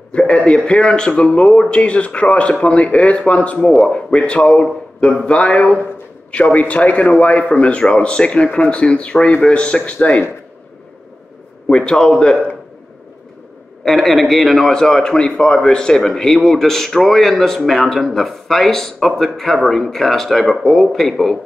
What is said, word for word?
at the appearance of the Lord Jesus Christ upon the earth once more, we're told the veil shall be taken away from Israel. In Second Corinthians three verse sixteen, we're told that, and, and again in Isaiah twenty-five verse seven, he will destroy in this mountain the face of the covering cast over all people,